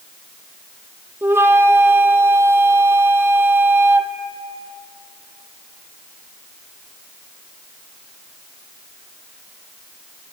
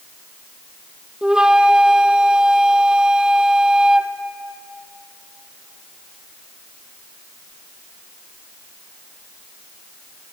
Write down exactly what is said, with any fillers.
(no speech)